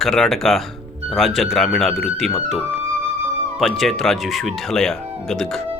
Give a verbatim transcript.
ಕರ್ನಾಟಕ ರಾಜ್ಯ ಗ್ರಾಮೀಣಾಭಿವೃದ್ಧಿ ಮತ್ತು ಪಂಚಾಯತ್ ರಾಜ್ ವಿಶ್ವವಿದ್ಯಾಲಯ ಗದಗ